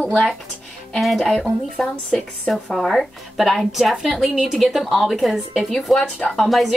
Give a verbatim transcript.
collect, and I only found six so far, but I definitely need to get them all because if you've watched all my